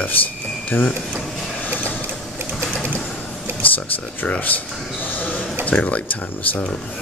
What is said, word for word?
Damn it. Sucks that it drifts. So I gotta like time this out.